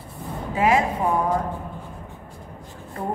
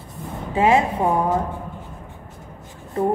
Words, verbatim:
Therefore,